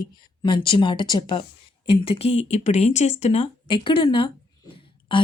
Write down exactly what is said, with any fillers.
మంచి మాట చెప్పావు. ఇంతకీ ఇప్పుడేం చేస్తున్నా? ఎక్కడున్నా?